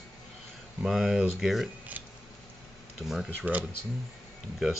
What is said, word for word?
Myles Garrett, Demarcus Robinson, Gus